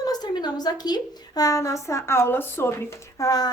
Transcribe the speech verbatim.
Nós terminamos aqui a nossa aula sobre a